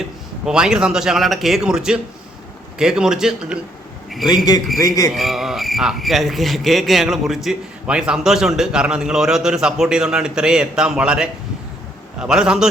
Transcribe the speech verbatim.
അപ്പോൾ ഭയങ്കര സന്തോഷം. ഞങ്ങളവിടെ കേക്ക് മുറിച്ച് കേക്ക് മുറിച്ച് ഡ്രീം കേക്ക് ഡ്രീം കേക്ക് ആ കേക്ക് ഞങ്ങൾ മുറിച്ച് ഭയങ്കര സന്തോഷമുണ്ട്. കാരണം നിങ്ങൾ ഓരോരുത്തരും സപ്പോർട്ട് ചെയ്തുകൊണ്ടാണ് ഇത്രയും എത്താൻ വളരെ വളരെ സന്തോഷം.